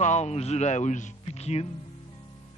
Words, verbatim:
songs that I was picking.